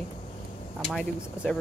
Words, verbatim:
I might do a